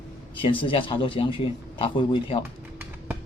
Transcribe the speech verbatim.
先试下插座接上去，它会不会跳？